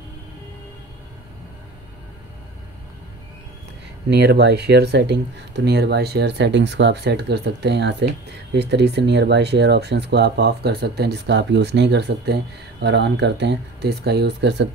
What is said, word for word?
Near by share setting, तो near by share settings को आप सेट कर सकते हैं यहाँ से। इस तरीके से नियर बाय शेयर ऑप्शंस को आप ऑफ कर सकते हैं, जिसका आप यूज़ नहीं कर सकते हैं, और ऑन करते हैं तो इसका यूज़ कर सकते हैं।